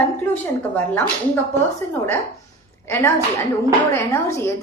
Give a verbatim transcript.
கன்க்ளூஷனுக்கு வரலாம். உங்க பர்சனோட energy and உங்களோட எனர்ஜி எது